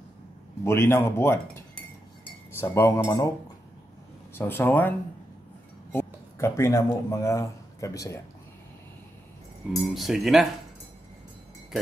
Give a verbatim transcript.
bulinaw nga buwat, sabaw nga manok, sausawan, kape na mo mga kabisaya. Mm, sige na.